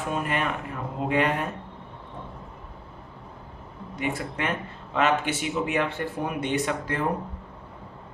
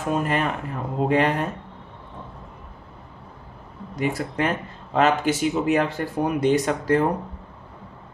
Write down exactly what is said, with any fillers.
Phone है हो गया है, देख सकते हैं। और आप किसी को भी आपसे फ़ोन दे सकते हो।